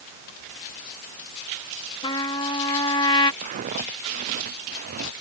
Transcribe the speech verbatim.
(no speech)